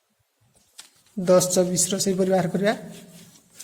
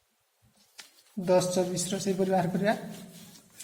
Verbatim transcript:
दस चौबीस रो से बाहर करिया